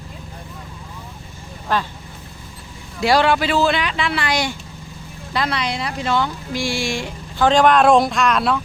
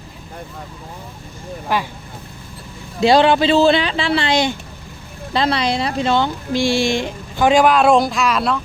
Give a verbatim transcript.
ไปเดี๋ยวเราไปดูนะด้านในด้านในนะพี่น้องมีเขาเรียกว่าโรงทานเนาะ